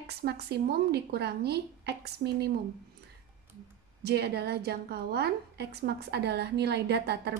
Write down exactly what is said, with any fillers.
X maksimum dikurangi X minimum. J adalah jangkauan, X max adalah nilai data terbaik.